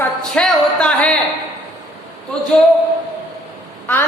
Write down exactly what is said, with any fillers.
क्षय होता है तो जो